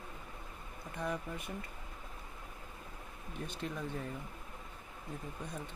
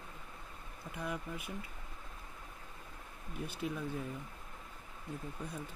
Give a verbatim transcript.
अठारह percent G S T लग जाएगा। ये देखो हेल्थ